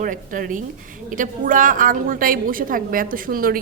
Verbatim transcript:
একটা রিং, এটা পুরা আঙ্গুলটাই বসে থাকবে, এত সুন্দর